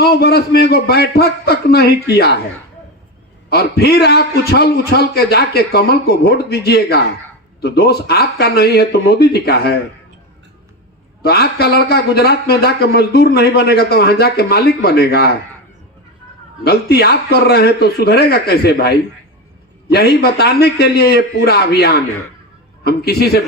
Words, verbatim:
नौ वर्ष में वो बैठक तक नहीं किया है और फिर आप उछल उछल के जाके कमल को वोट दीजिएगा तो दोष आपका नहीं है तो मोदी जी का है। तो आपका लड़का गुजरात में जाके मजदूर नहीं बनेगा तो वहां जाके मालिक बनेगा। गलती आप कर रहे हैं तो सुधरेगा कैसे भाई? यही बताने के लिए ये पूरा अभियान है। हम किसी से